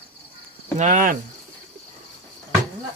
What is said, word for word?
งาน